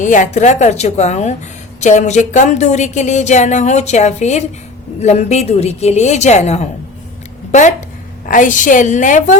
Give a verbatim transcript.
यात्रा कर चुका हूँ, चाहे मुझे कम दूरी के लिए जाना हो चाहे फिर लंबी दूरी के लिए जाना हो। But I shell never